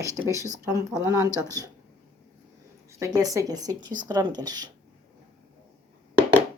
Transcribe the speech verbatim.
İşte beş yüz gram falan ancadır. Şurada gelse gelse iki yüz gram gelir.